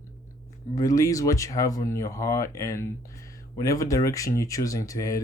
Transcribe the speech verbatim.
release what you have on your heart, and whatever direction you're choosing to head